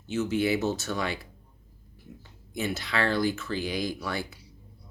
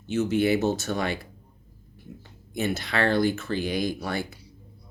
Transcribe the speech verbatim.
you'll be able to like entirely create like